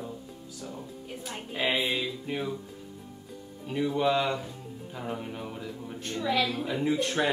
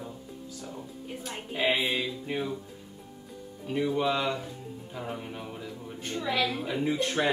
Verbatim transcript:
So it's like this. A new, new, uh, I don't even know what it, what would be. Trend. A new, a new trend.